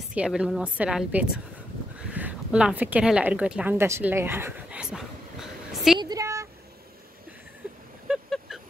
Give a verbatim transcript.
بس هي قبل ما نوصل على البيت. والله عم فكر هلا ارقد لعندها شليها. لحظة سيدرا